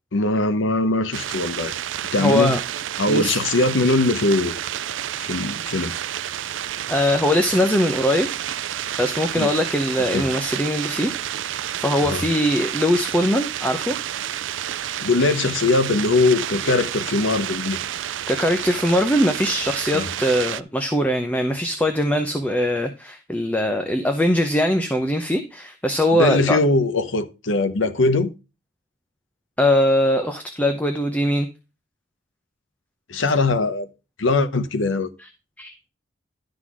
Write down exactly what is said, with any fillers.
ما ما ما شفته والله. كامل هو او لسه الشخصيات منو اللي في في الفيلم؟ آه هو لسه نازل من قريب، بس ممكن اقول لك ال- الممثلين اللي فيه. فهو في لويس فولمان، عارفه؟ قول لي الشخصيات اللي هو ككاركتر في مارفل دي. ككاركتر في مارفل مفيش شخصيات آه، مشهورة يعني، ما- مفيش سبايدر مان، سوب... آه، ال- آه، الافينجرز يعني مش موجودين فيه. بس ده هو اللي فيه تع- اخت بلاك ويدو، آه، اخت بلاك ويدو دي مين؟ شعرها بلاند كده يا مان.